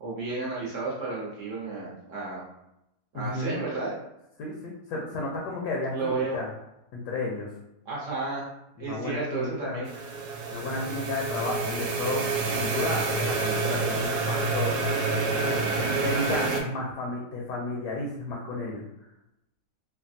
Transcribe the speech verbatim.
o bien analizados para lo que iban a, a, a hacer, Ujú. ¿verdad? Sí, sí. Se, se nota como que había Lo veo. química entre ellos. Ajá, Una es buena cierto, eso química. también. Una buena química de trabajo. Y eso, sin duda, hace que la película sea mucho más sólida. Que te enganches más, fami- te familiarices más con ellos.